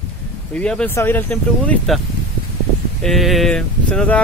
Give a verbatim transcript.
Hoy día pensaba ir al templo budista. Eh, se notaba